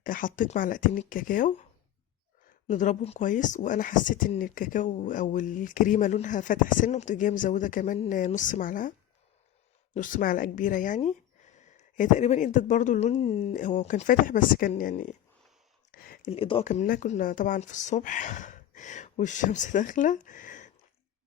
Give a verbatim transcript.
حطيت معلقتين الكاكاو نضربهم كويس، وانا حسيت ان الكاكاو او الكريمه لونها فاتح سنه، قمت جايه مزوده كمان نص معلقه نص معلقه كبيره يعني. هي تقريبا ادت برضو اللون، هو كان فاتح بس كان يعني الاضاءه كمان كنا طبعا في الصبح والشمس داخله،